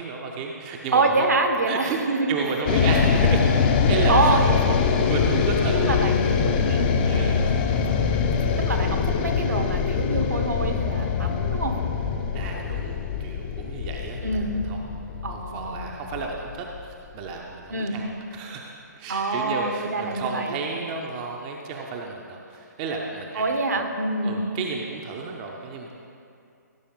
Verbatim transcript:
Ngưỡng mộ kiến, nhưng mà Ồ, vậy hả? Vậy là nhưng mà mình hông biết ăn, ý là Ồ! mình cũng có Tức thử. là bạn tức là bạn hổng thích mấy cái đồ mà, kiểu như, hôi hôi hay là tắm, đúng hông? À, đúng, kiểu, cũng như vậy á, tại mình Ừm. hông Ờ. một phần là không phải là mình hông thích, mà là mình hông biết ăn. Ừm. Kiểu như, Ồ, thì ra mình là như không vậy. thấy nó ngon ấy, chứ hông phải là mình, ờ ý là mình Ủa, vậy ăn hả? ừ, Ừm. cái gì mình cũng thử hết rồi, kiểu như